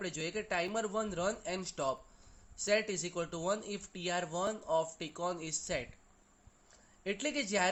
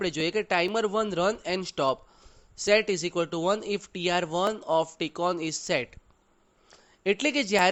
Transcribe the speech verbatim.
આપણે જોઈએ કે timer one run and stop set is equal to one if T R one of ટીકોન is set. એટલે કે જ્યારે